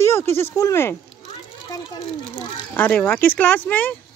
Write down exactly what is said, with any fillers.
किस स्कूल में? अरे वाह, किस क्लास में?